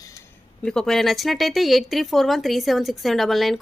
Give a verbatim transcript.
మీకు ఒకవేళ నచ్చినట్టయితే eight three four one three seven six seven double nine